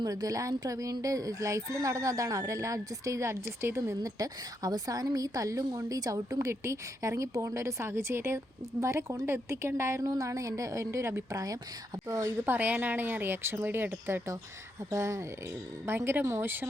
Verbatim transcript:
Mridula and പ്രവീണിൻ്റെ ലൈഫിൽ നടന്ന അതാണ്. അവരെല്ലാം അഡ്ജസ്റ്റ് ചെയ്ത് അഡ്ജസ്റ്റ് ചെയ്ത് നിന്നിട്ട് അവസാനം ഈ തല്ലും കൊണ്ട് ഈ ചവിട്ടും കെട്ടി ഇറങ്ങി പോകേണ്ട ഒരു സാഹചര്യം വരെ കൊണ്ടെത്തിക്കേണ്ടായിരുന്നു എന്നാണ് എൻ്റെ എൻ്റെ ഒരു അഭിപ്രായം. അപ്പോൾ ഇത് പറയാനാണ് ഞാൻ റിയാക്ഷൻ വീഡിയോ എടുത്തത് കേട്ടോ. അപ്പോൾ ഭയങ്കര മോശം